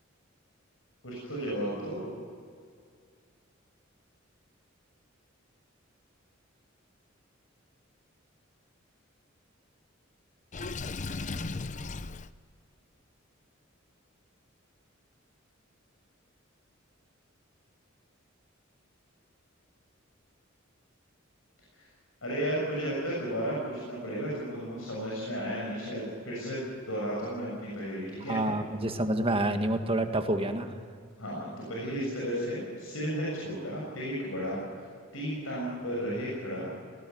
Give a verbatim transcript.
Questo gioco Araya projettare duvara कुछ ना पड़ेगा तुमको समझ में आया नहीं शायद फिर से दोहराता हूँ मैं अपनी पहेली ठीक है हाँ मुझे समझ में आया नहीं, वो थोड़ा टफ हो गया ना। हाँ तो पहेली इस तरह से सिर है छोटा पेट बड़ा तीन टांग पर रहे खड़ा